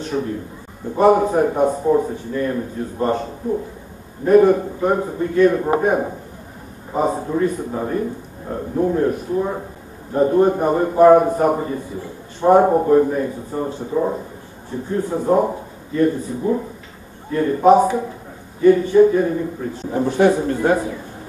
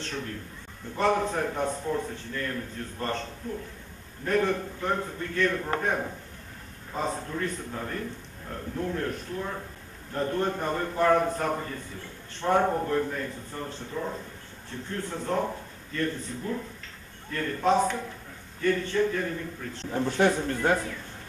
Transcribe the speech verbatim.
шумим. Докладывается das Wort сочинением из Башу. Ну, не до того, что вы геви проблема. А се туристът нали, номер штуар, да дует нали пара да са полиция. Швар по-боем на институционен шатрор, че кю сезон, тие да сигур, тие да паска, тие да чет, тие да миг прича. Ембъще съм изнесен.